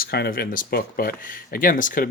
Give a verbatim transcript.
kind of in this book. But again, this could have